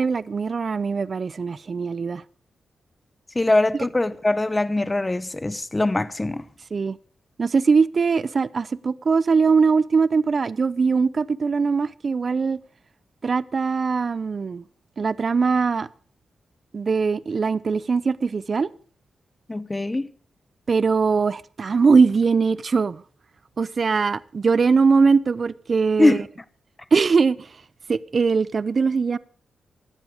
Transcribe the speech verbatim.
Black Mirror a mí me parece una genialidad. Sí, la verdad que el productor de Black Mirror es, es lo máximo. Sí. No sé si viste, sal- hace poco salió una última temporada. Yo vi un capítulo nomás que igual trata mm, la trama de la inteligencia artificial, Ok. pero está muy bien hecho. O sea, lloré en un momento porque sí, el capítulo se llama